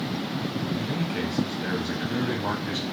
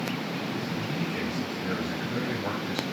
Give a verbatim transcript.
In many cases, there is a clearly marked distinction